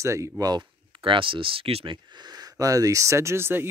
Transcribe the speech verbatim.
that, well, grasses, excuse me, a lot of these sedges that you